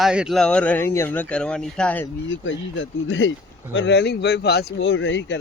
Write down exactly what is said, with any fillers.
આ એટલા હવે રનિંગ એમને કરવાની થાય, બીજું કઈ થતું નહીં. પણ રનિંગ ભાઈ ફાસ્ટ બહુ નહીં કરતા.